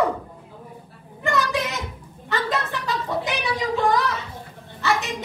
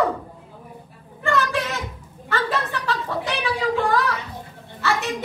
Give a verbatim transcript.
Grabe! Hanggang sa pagputi ng iyong buhok! At hindi